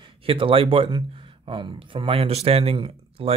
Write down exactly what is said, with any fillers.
hit the like button. Um, from my understanding, like